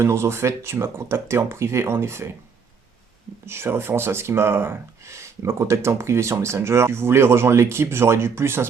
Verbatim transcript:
Non, au fait, tu m'as contacté en privé, en effet. Je fais référence à ce qu'il m'a... Il m'a contacté en privé sur Messenger. Si tu voulais rejoindre l'équipe, j'aurais dû plus